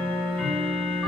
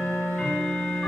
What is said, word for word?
(no speech)